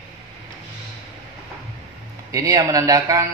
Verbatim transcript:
Ini yang menandakan